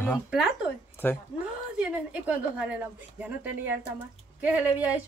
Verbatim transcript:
¿En un plato? Sí. No, tienen... ¿Y cuándo sale la...? Ya no tenía el tamal. ¿Qué se le había hecho?